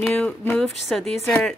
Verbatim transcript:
new moved, so these are